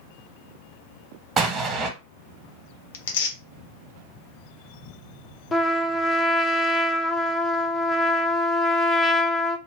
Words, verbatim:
(no speech)